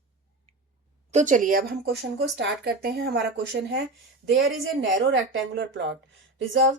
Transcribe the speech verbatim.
तो चलिए अब हम क्वेश्चन को स्टार्ट करते हैं। हमारा क्वेश्चन है, there is a narrow rectangular plot, resolve